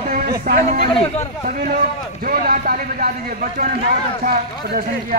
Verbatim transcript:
सभी लोग जोरदार ताली बजा दीजिए। बच्चों ने बहुत अच्छा प्रदर्शन किया।